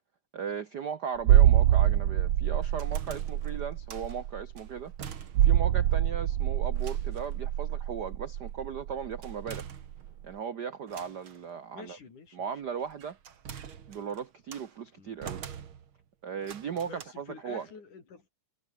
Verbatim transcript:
في مواقع عربية ومواقع أجنبية. في أشهر موقع اسمه فريلانس، هو موقع اسمه كده. في موقع تانية اسمه أبورك، ده بيحفظ لك حقوقك، بس مقابل ده طبعا بياخد مبالغ. يعني هو بياخد على على المعاملة الواحدة دولارات كتير وفلوس كتير قوي. دي مواقع بتحفظ لك حقوقك.